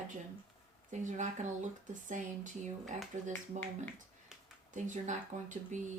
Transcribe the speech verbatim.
Imagine things are not going to look the same to you after this moment. Things are not going to be